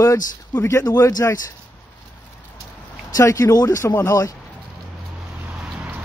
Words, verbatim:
Words, we'll be getting the words out, taking orders from on high.